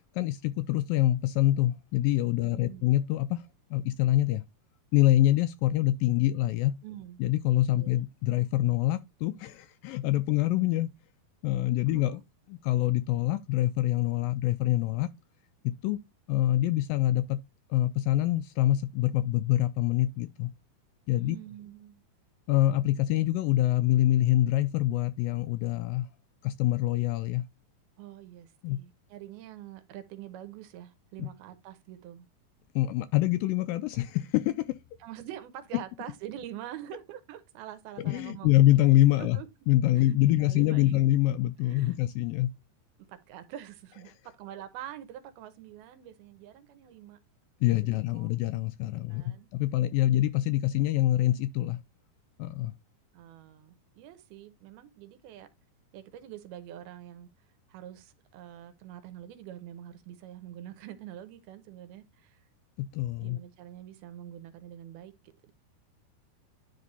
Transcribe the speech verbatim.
Kan istriku terus tuh yang pesen tuh, jadi ya udah rating-nya tuh apa, eee, istilahnya tuh ya, nilainya dia skornya udah tinggi lah ya. Mmm, Jadi kalau sampai iya. driver nolak tuh ada pengaruhnya. Heeh, jadi nggak Oh. kalau ditolak, driver yang nolak driver-nya nolak, itu, eee, dia bisa nggak dapet, eee, pesanan selama sek berpa beberapa menit gitu. Jadi Mmm. eee, aplikasinya juga udah milih-milihin driver buat yang udah customer loyal ya. Oh iya sih, Mmm. nyarinya yang rating-nya bagus ya, lima ke atas gitu. Mmm, ma ada gitu lima ke atas? Eee, maksudnya empat ke atas jadi lima. Salah salah salah ngomong. Ya bintang lima lah, bintang lim jadi Bintang ngasihnya lima iya. bintang lima, betul dikasihnya. empat ke atas, empat koma delapan gitu kan, empat koma sembilan biasanya, jarang kan yang lima. Iya jarang, udah jarang Ya sekarang. kan? Tapi paling ya jadi pasti dikasihnya yang range itulah, heeh. Oh, iya sih, memang jadi kayak, ya kita juga sebagai orang yang harus, eee, kenal teknologi juga memang harus bisa ya menggunakan teknologi kan sebenarnya. Betul. Gimana caranya bisa menggunakannya dengan baik gitu.